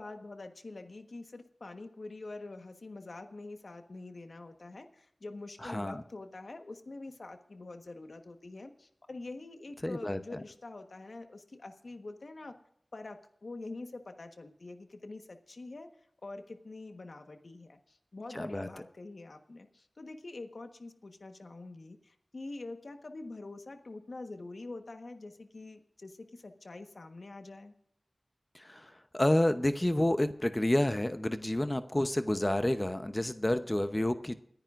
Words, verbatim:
बात बहुत अच्छी लगी कि सिर्फ़ पानी पूरी और हँसी-मज़ाक में ही साथ नहीं देना होता है, जब मुश्किल हाँ। वक़्त होता है, उसमें भी साथ की बहुत ज़रूरत होती है। और यही एक सही बात जो है। रिश्ता होता है ना, उसकी असली बोलते हैं ना परख, वो यहीं से पता चलती है कि कितनी सच्ची है और कितनी बनावटी है। बहुत क्या बढ़िया बात है! बात कही है आपने। तो देखिए एक और चीज़ पूछना चाहूँगी कि अ, क्या कभी भरोसा टूटना ज़रूरी होता है, जैसे कि जिससे कि सच्चाई सामने आ जाए? अ, देखिए वो एक प्रक्रिया है, अगर जीवन आपको उससे गुज़ारेगा, जैसे दर्द जो है वियोग की